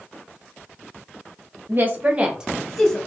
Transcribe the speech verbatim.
Miss Burnett. Cecil.